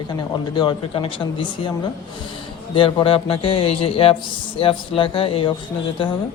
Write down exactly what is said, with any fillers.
এখানে already wifi connection দিছি আমরা। দেওয়ার পরে আপনাকে এই যে অ্যাপস অ্যাপস লেখা এই অপশনে যেতে হবে।